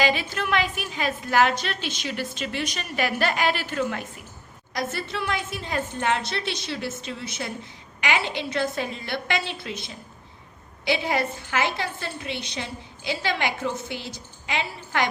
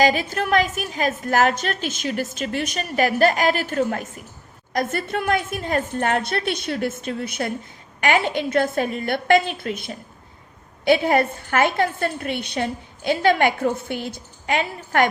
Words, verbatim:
Erythromycin has larger tissue distribution than the erythromycin. Azithromycin has larger tissue distribution and intracellular penetration. It has high concentration in the macrophage and